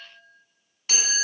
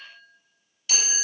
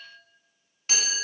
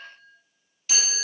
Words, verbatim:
(no speech)